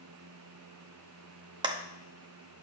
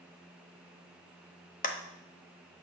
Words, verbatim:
(no speech)